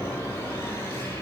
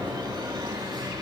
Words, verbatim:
(no speech)